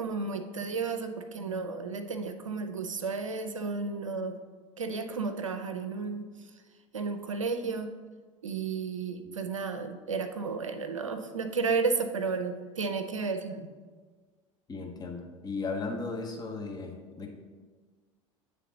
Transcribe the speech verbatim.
como muy tedioso porque no le tenía como el gusto a eso, no quería como trabajar en un, en un colegio y pues nada, era como, bueno, no, no quiero ver eso, pero bueno, tiene que verse. Y entiendo. Y hablando de eso de, de